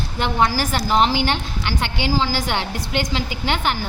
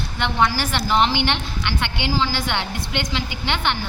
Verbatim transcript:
The one is a nominal and second one is a displacement thickness and